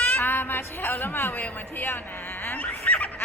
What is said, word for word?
มามาแชลแล้วมาเวลมาเที่ยวนะ